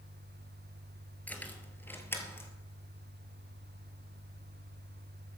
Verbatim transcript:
(no speech)